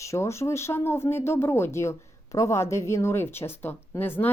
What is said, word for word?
Що ж ви, шановний добродію, провадив він уривчасто, не знаєте?